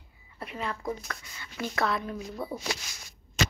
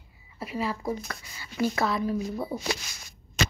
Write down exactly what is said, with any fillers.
अभी मैं आपको अपनी कार में मिलूँगा। ओके।